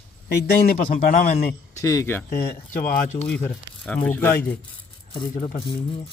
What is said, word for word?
ਇਦਾਂ ਹੀ ਨੇ ਪਸਮ ਪੈਣਾ ਮੈਨੇ। ਠੀਕ ਆ। ਤੇ ਚਵਾ ਚੂ ਵੀ ਫਿਰ ਮੋਗਾ ਹੀ ਜੇ ਅਜੇ ਚਲੋ ਪਸਮੀ ਨਹੀਂ ਹੈ।